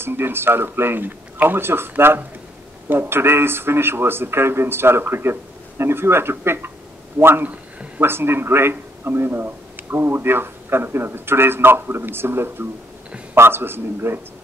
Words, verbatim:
Indian style of playing. How much of that, that today's finish was the Caribbean style of cricket? And if you had to pick one West Indian great, I mean, you know, who would you have kind of, you know, today's knock would have been similar to past West Indian greats?